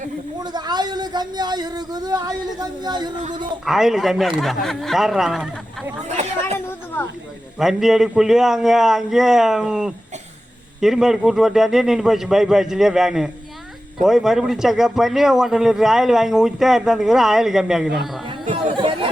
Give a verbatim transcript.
உனக்கு ஆயுள் கம்மியாக இருக்குது, ஆயுள் கம்மியாக இருக்குது. ஆயுள் கம்மியாகுதா? யாரா வண்டி எடுக்குள்ளே அங்கே அங்கேயே இரும்பேடு கூட்டு வட்டாண்டே நின்று போச்சு பைபாஸ்லேயே வேனு. போய் மறுபடியும் செக்அப் பண்ணி ஒன்றரை லிட்டர் ஆயில் வாங்கி ஊற்றி தான் எடுத்தாந்துக்கிறேன். ஆயில் கம்மியாகுதுன்றான்.